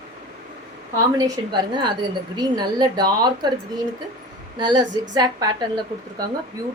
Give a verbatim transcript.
Combination பாருங்கள், அது இந்த க்ரீன் நல்ல டார்க்கர் க்ரீனுக்கு நல்ல ஜிக்ஸாக் பேட்டர்னில் கொடுத்துருக்காங்க. பியூட்டி